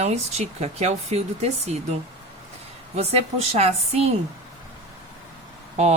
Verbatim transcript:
não estica, que é o fio do tecido. Você puxar assim, ó,